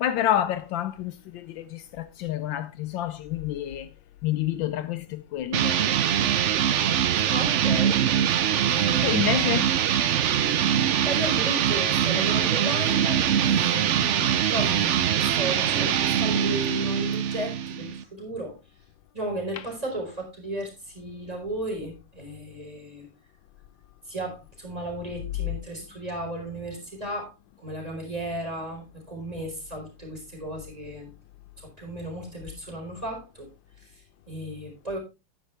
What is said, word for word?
Poi però ho aperto anche uno studio di registrazione con altri soci, quindi mi divido tra questo e quello. Ok. E invece? Io pure in questo, nuovi progetti per il futuro. Diciamo che nel passato ho fatto diversi lavori, e sia insomma lavoretti mentre studiavo all'università, come la cameriera, la commessa, tutte queste cose che so più o meno molte persone hanno fatto. E poi